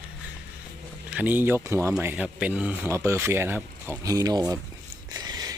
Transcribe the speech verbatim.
คันนี้ยกหัวใหม่ครับเป็นหัวเปอร์เฟียนะครับของฮีโน่ครับ